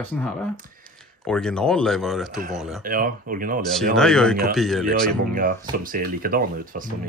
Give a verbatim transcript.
Sån här, va? Original lär vara rätt ovanliga. Ja, original. Ja. Kina gör ju många, kopior liksom. Vi har ju många som ser likadana ut fast mm. de